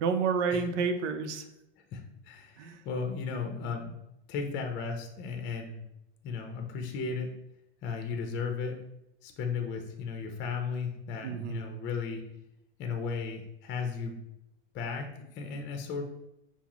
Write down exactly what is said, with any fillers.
No more writing papers. Well, you know, um, take that rest and, and you know, appreciate it. Uh, you deserve it. Spend it with, you know, your family that, you Mhm. know, really, in a way, has you back in, in a sort